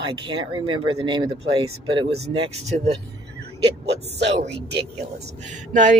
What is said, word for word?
I can't remember the name of the place, but it was next to the, it was so ridiculous. Not even